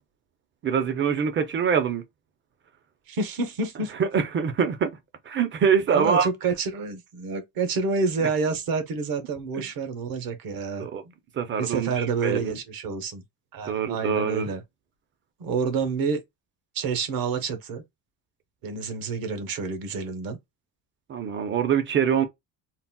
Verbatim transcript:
Biraz ipin ucunu kaçırmayalım. Neyse Valla ama çok kaçırmayız. Yok, kaçırmayız ya. Yaz tatili zaten boş ver, ne olacak ya. o bu Bir sefer de onu seferde böyle düşünmeyelim. geçmiş olsun. Ha, Doğru aynen doğru. öyle. Oradan bir Çeşme Alaçatı. Denizimize girelim şöyle güzelinden. Tamam. Orada bir cherry on